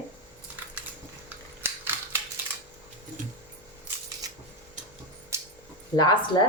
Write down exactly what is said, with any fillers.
லாஸ்ட்ல